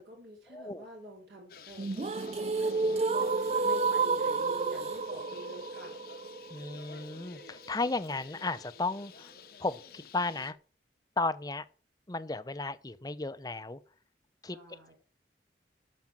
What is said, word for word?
ก็มีแค่แบบว่าลองทำเอ่อไม่ไปไหนอย่างที่บอกเลยค่ะอืมถ้าอย่างงั้นอาจจะต้องผมคิดว่านะตอนเนี้ยมันเหลือเวลาอีกไม่เยอะแล้วคิด ใช่